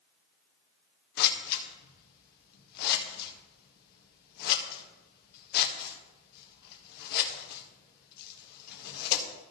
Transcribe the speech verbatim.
(no speech)